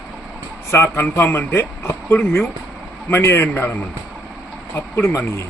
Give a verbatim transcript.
sir confirm అంటే అప్పుడు మేము మనీ వేయండి మేడం అంటే అప్పుడు మనీ